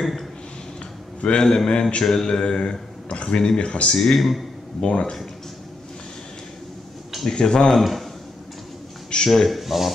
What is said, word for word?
ואלמנט של תכווינים יחסיים. בואו נתחיל. מכיוון שמראה